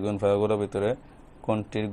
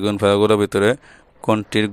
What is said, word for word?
ফেলাগুলোর ভিতরে কোনটির